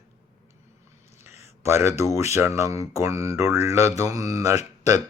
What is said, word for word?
പരദൂഷണം കൊണ്ടുള്ളതും നഷ്ടത്തിൽ